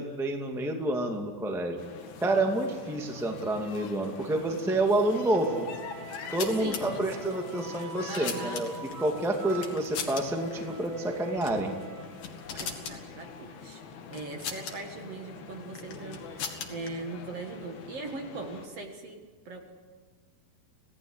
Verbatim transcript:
veio no meio do ano no colégio. Cara, é muito difícil você entrar no meio do ano, porque você é o aluno novo. Todo mundo está prestando atenção em você, entendeu? E qualquer coisa que você faça é motivo para te sacanearem. Essa é a parte ruim de quando você entra é, no colégio novo. E é ruim como? Não sei se... Pra...